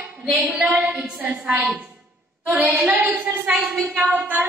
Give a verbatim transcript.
Regular exercise. तो regular exercise में क्या होता है,